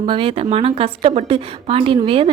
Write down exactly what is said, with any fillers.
ரொம்பவே மனம் கஷ்டப்பட்டு பாண்டியன் வேதனை